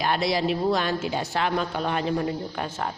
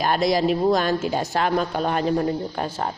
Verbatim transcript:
Ada yang dibuang, tidak sama kalau hanya menunjukkan satu.